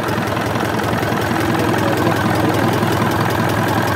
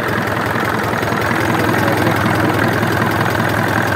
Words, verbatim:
(no speech)